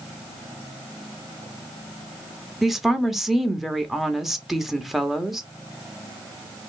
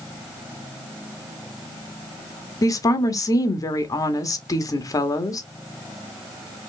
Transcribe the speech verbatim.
These farmers seem very honest, decent fellows.